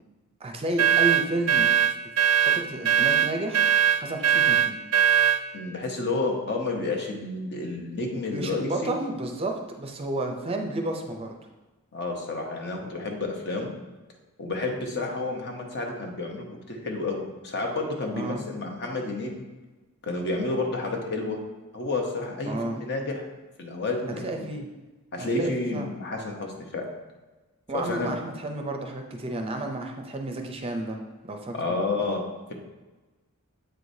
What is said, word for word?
هتلاقي اي فيلم في فتره الالفينات ناجح حسب حسني تمثيل. بحس اللي هو اه ما بيبقاش ال- النجم مش البطل الرئيسي. بالظبط، بس هو فاهم ليه بصمه برضه. اه الصراحة يعني أنا كنت بحب أفلامه، وبحب الصراحة هو محمد سعد كان بيعمل له كتير حلو أوي، وساعات برضه كان بيمثل اه. مع محمد هنيدي، كانوا بيعملوا برضه حاجات حلوة. هو الصراحة أي فيلم اه. ناجح في الأوقات هتلاقي دي فيه هتلاقيه هتلاقي فيه فيه فعلا. حسن حسني فعلا. وعمل مع ففعلا احمد حلمي برضه حاجات كتير، يعني عمل مع احمد حلمي زكي شان ده لو فاكره. آه في